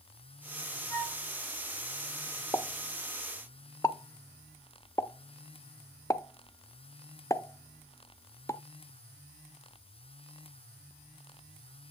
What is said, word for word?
(no speech)